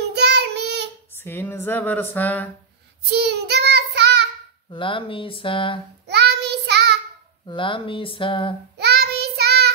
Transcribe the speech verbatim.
Sin zabar sa. Sin zabar sa. Lamisa. Lamisa. Lamisa.